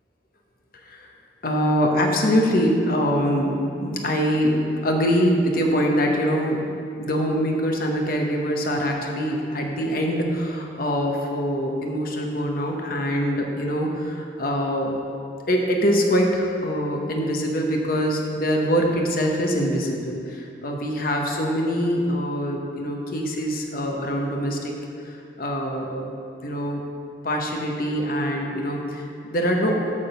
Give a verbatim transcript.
Uh, absolutely. Um, I agree with your point that, you know, the homemakers and the caregivers are actually at the end of uh, emotional burnout, and, you know, uh, it, it is quite uh, invisible because their work itself is invisible. Uh, we have so many, uh, you know, cases uh, around domestic, uh, you know, partiality, and, you know, there are no